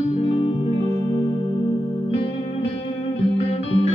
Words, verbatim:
(no speech)